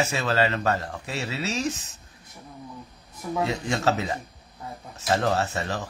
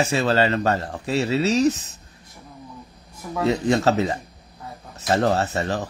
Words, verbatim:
Kasi wala nang bala. Okay, release. Y yung kabila. Salo ha, salo.